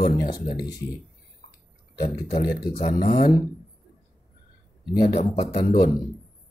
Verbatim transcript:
Nya sudah diisi. Dan kita lihat ke kanan, ini ada empat tandon.